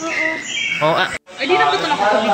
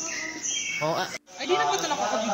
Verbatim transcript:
Oo. Oh, ah. Ay, di na ko ito nakakabit.